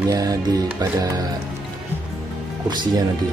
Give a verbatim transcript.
di pada kursinya nanti.